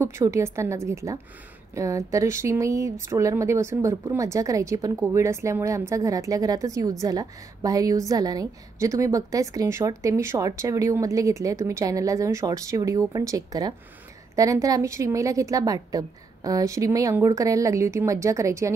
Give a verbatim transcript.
खूप छोटी असतानाच घेतला। तर श्रीमयी स्ट्रोलरमध्ये बसून भरपूर मज्जा करायची, पण कोविड असल्यामुळे आमचा घरातल्या घरातच यूज झाला, बाहेर यूज झाला नाही। जे तुम्ही बघताय स्क्रीनशॉट ते मी शॉर्टच्या व्हिडिओमधले घेतले, तुम्ही चॅनलला जाऊन शॉर्ट्सचे व्हिडिओ पण चेक करा। त्यानंतर आम्ही श्रीमयीला घेतला बाथटब। श्रीमयी अंघोळ करायला लागली होती, मज्जा करायची आणि